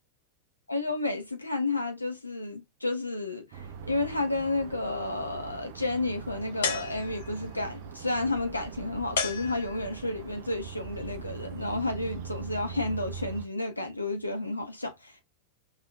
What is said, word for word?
而且我每次看他就是就是因为他跟那个 Jenny 和那个 Amy 不是感，虽然他们感情很好，可是他永远是里面最凶的那个人，然后他就总是要 handle 全局，那个感觉我就觉得很好笑。